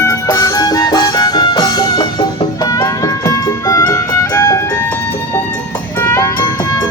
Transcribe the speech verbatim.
(no speech)